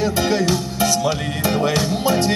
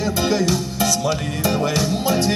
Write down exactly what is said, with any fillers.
с молитвой матери.